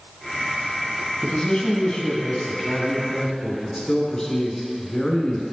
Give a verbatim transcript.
The physician who should miss the caveat breath but still proceeds very easily.